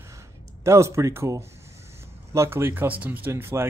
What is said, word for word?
That was pretty cool. Luckily, Customs didn't flag